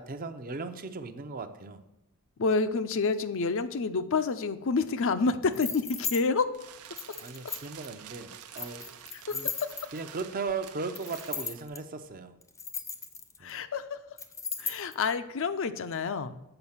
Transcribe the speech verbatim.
대상 연령층이 좀 있는 것 같아요. 뭐요? 그럼 제가 지금 연령층이 높아서 지금 코미디가 안 맞다는 얘기예요? 아니요, 그런 건 아닌데 어, 그냥 그렇다 그럴 것 같다고 예상을 했었어요. 아니 그런 거 있잖아요.